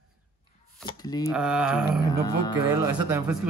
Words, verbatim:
Uh, no puedo creerlo, esa también fue exclusiva.